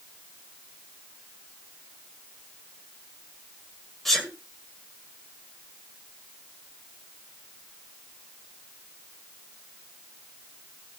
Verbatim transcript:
(no speech)